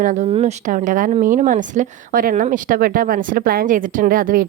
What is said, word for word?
അതൊന്നും ഇഷ്ടമാവില്ല. കാരണം മീൻ മനസ്സിൽ ഒരെണ്ണം ഇഷ്ടപ്പെട്ട മനസ്സിൽ പ്ലാൻ ചെയ്തിട്ടുണ്ട്, അത്